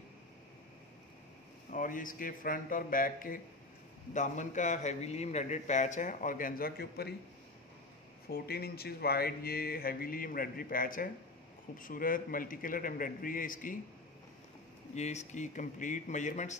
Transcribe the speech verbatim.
और ये इसके फ्रंट और बैक के दामन का हैवीली एम्ब्रॉयडर्ड पैच है ऑर्गेन्जा के ऊपर ही। फोर्टीन इंचेस वाइड ये हैवीली एम्ब्रॉयडरी पैच है। खूबसूरत मल्टी कलर एम्ब्रॉयडरी है इसकी। ये इसकी कंप्लीट मेजरमेंट्स